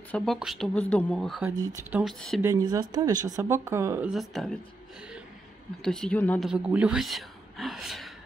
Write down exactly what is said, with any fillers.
собаку, чтобы из дома выходить, потому что себя не заставишь, а собака заставит. То есть ее надо выгуливать.